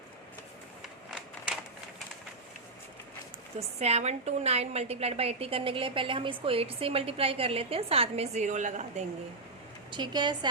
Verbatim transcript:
तो seven to nine multiplied by eighty करने के लिए पहले हम इसको एट से मल्टीप्लाई कर लेते हैं, साथ में ज़ीरो लगा देंगे। ठीक है,